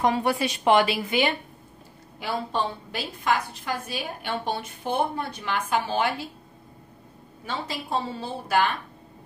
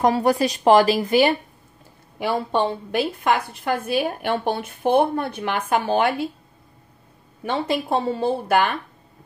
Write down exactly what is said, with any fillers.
Como vocês podem ver, é um pão bem fácil de fazer, é um pão de forma, de massa mole, não tem como moldar.